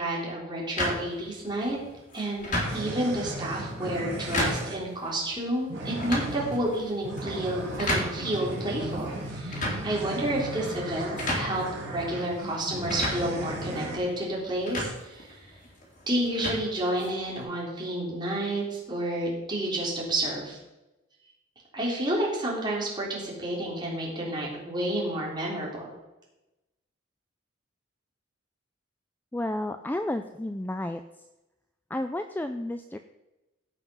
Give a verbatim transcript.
had a retro eighties night, and even the staff were dressed in costume. It made the whole evening feel, I mean, feel playful. I wonder if this event helped regular customers feel more connected to the place. Do you usually join in on themed nights or do you just observe? I feel like sometimes participating can make the night way more memorable. Well, I love theme nights. I went to a mister